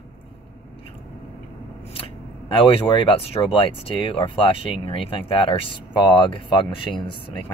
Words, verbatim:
I always worry about strobe lights too, or flashing or anything like that, or fog. Fog machines make my